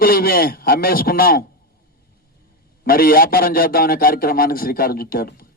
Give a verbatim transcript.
ఇవి అమ్మేసుకున్నాం, మరి వ్యాపారం చేద్దామనే కార్యక్రమానికి శ్రీకారం చుట్టారు.